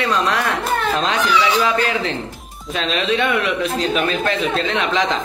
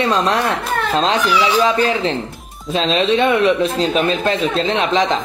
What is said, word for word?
Mamá, mamá, si no la ayuda pierden. O sea, no les doy los, los quinientos mil pesos, pierden la plata.